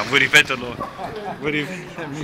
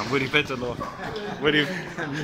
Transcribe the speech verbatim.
Vuoi ripeterlo? Vuoi ripeterlo?